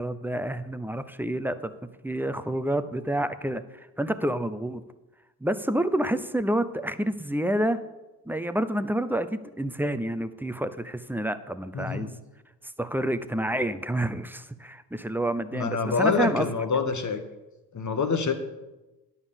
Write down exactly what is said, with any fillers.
ده اهل ما اعرفش ايه، لا طب في خروجات بتاع كده، فانت بتبقى مضغوط. بس برضو بحس اللي هو التاخير الزياده، ما هي برضو، ما انت برضو اكيد انسان يعني، وبتيجي في وقت بتحس ان لا طب ما انت عايز مهم. تستقر اجتماعيا كمان مش مش اللي هو ماديا ما بس، انا بس انا بقول فاهم لك قصدك الموضوع ده يعني. شائك، الموضوع ده شائك.